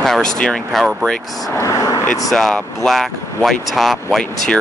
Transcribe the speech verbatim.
Power steering, power brakes. It's uh, black, white top, white interior.